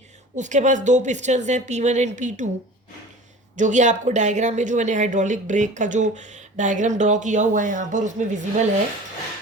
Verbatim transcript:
उसके पास दो पिस्टन्स हैं P one and P to, जो कि आपको डायग्राम में जो मैंने हाइड्रोलिक ब्रेक का जो डायग्राम ड्रॉ किया हुआ है यहाँ पर उसमें विजिबल है।